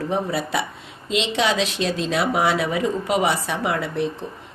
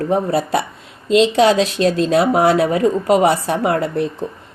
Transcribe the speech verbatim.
ವ್ರತ. ಏಕಾದಶಿಯ ದಿನ ಮಾನವರು ಉಪವಾಸ ಮಾಡಬೇಕು.